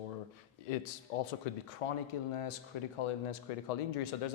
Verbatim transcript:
or it also could be chronic illness, critical illness, critical injury. So there's